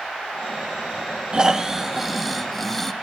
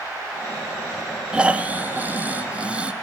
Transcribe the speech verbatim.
(no speech)